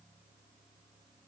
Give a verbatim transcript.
(no speech)